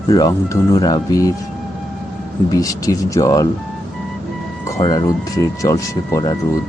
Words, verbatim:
রংধনুর আবির, বৃষ্টির জল, খরা রৌদ্রের জলসে পড়া রোদ,